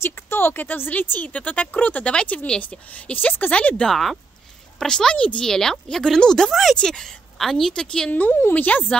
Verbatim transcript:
ТикТок, это взлетит, это так круто, давайте вместе. И все сказали да. Прошла неделя, я говорю, ну давайте. Они такие, ну я за,